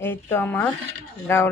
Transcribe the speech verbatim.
এই তো আমার গাওলা